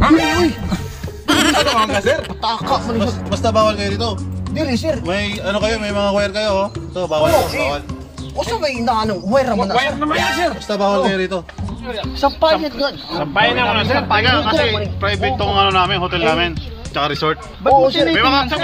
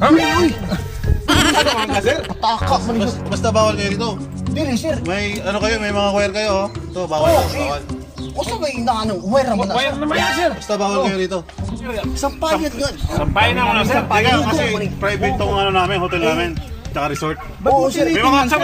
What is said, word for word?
Ano ka, sir? Pataka, maligos. Basta bawal kayo dito. Dili, sir. May ano kayo, may mga wire kayo, oh. Ito, bawal oh, to, bawal. O sa may inaano, wire naman na. Wire naman yan, sir. Basta bawal kayo dito. Sampayan yan. Sampayan na mga, sir. Teka, kasi private tong ano namin, hotel namin. Tsaka resort. Oo, sir. May mga